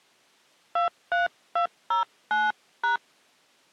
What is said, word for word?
(no speech)